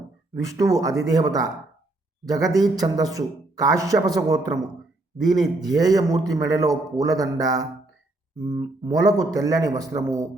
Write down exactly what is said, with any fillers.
విష్ణువు అధిదేవత, జగతీ ఛందస్సు, కాశ్యపస గోత్రము. దీని ధ్యేయమూర్తి మెడలో పూలదండ, మొలకు తెల్లని వస్త్రము,